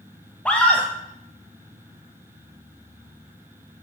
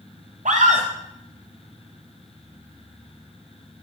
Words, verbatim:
(no speech)